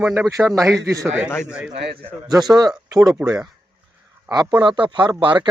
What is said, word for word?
म्हणण्यापेक्षा नाहीच दिसत आहे. जसं थोडं पुढे या आपण आता फार बारकाईने